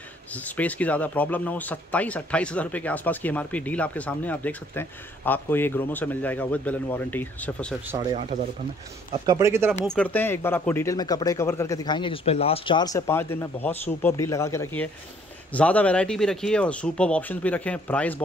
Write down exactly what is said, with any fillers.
Space की ज़्यादा problem ना हो। सत्ताईस अट्ठाईस हज़ार रुपये के आसपास की एमआरपी डील आपके सामने, आप देख सकते हैं। आपको ये ग्रोमो से मिल जाएगा विद बिल एंड वारंटी सिर्फ और सिर्फ साढ़े आठ हज़ार रुपये में। अब कपड़े की तरफ मूव करते हैं। एक बार आपको डिटेल में कपड़े कवर करके दिखाएंगे, जिस पर लास्ट चार से पाँच दिन में बहुत सुपर डील लगा के रखी है, ज़्यादा वैरायटी भी रखी है और सुपर ऑप्शन भी रखे हैं। प्राइस